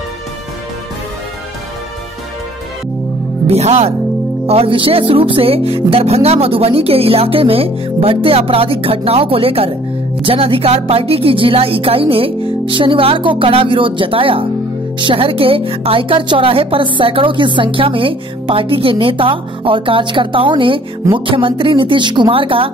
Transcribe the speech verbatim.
बिहार और विशेष रूप से दरभंगा मधुबनी के इलाके में बढ़ते आपराधिक घटनाओं को लेकर जन अधिकार पार्टी की जिला इकाई ने शनिवार को कड़ा विरोध जताया। शहर के आयकर चौराहे पर सैकड़ों की संख्या में पार्टी के नेता और कार्यकर्ताओं ने मुख्यमंत्री नीतीश कुमार का